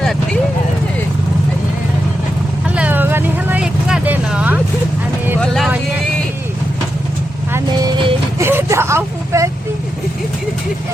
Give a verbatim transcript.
Hello, gani hello ikka de no. Ani hola ji. Ani da afu beti.